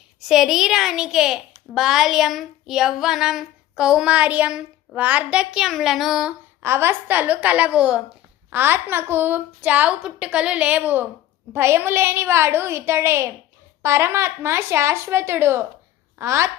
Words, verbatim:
శరీరానికే బాల్యం, యవ్వనం, కౌమార్యం, వార్ధక్యంలను అవస్థలు కలవు. ఆత్మకు చావు పుట్టుకలు లేవు. భయము లేనివాడు ఇతడే. పరమాత్మ శాశ్వతుడు. ఆత్